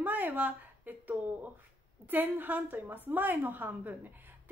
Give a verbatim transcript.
前は、えっと、前半と言います。前の半分ね。